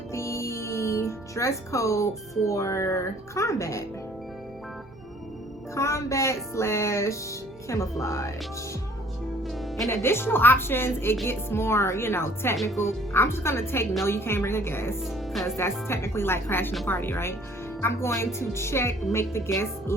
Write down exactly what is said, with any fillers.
the dress code for combat. Combat slash camouflage. And additional options, it gets more, you know, technical. I'm just gonna take no, you can't bring a guest, because that's technically like crashing a party, right? I'm going to check make the guest